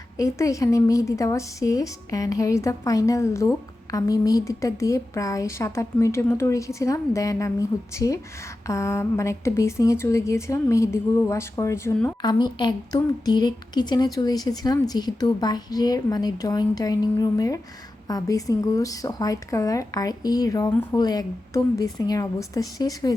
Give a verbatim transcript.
এই তো এখানে মেহেদি দেওয়া শেষ and hair is the final look. আমি মেহেদিটা দিয়ে প্রায় সাত আট মিনিটের মতো রেখেছিলাম। দেন আমি হচ্ছে মানে একটা বেসিংয়ে চলে গিয়েছিলাম মেহেদিগুলো ওয়াশ করার জন্য। আমি একদম ডিরেক্ট কিচেনে চলে এসেছিলাম, যেহেতু বাহিরের মানে ড্রয়িং ডাইনিং রুমের বেসিংগুলো হোয়াইট কালার, আর এই রং হলে একদম বেসিংয়ের অবস্থা শেষ হয়ে